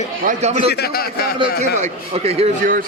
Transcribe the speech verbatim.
All right, domino two, Mike, domino two, Mike. Okay, here's yours.